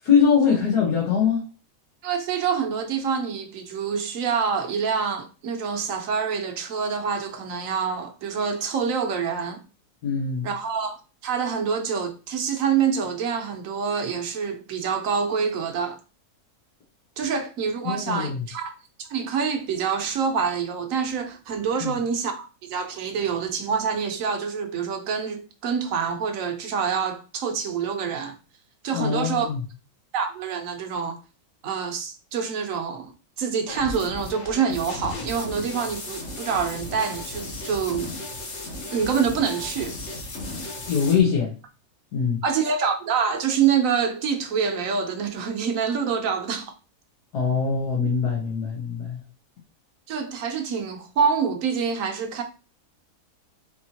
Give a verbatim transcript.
非洲会开销比较高吗？因为非洲很多地方，你比如需要一辆那种 safari 的车的话，就可能要，比如说凑六个人，然嗯，后它的很多酒，它其实它那边酒店很多也是比较高规格的，就是你如果想，哦，它就你可以比较奢华的游，但是很多时候你想比较便宜的游的情况下，你也需要就是比如说跟跟团或者至少要凑齐五六个人，就很多时候哦，两个人的这种呃就是那种自己探索的那种就不是很友好，因为很多地方你不不找人带你去就你根本就不能去。有危险。嗯，而且也找不到啊，就是那个地图也没有的那种，你连路都找不到。哦，明白明白明白。就还是挺荒芜，毕竟还是开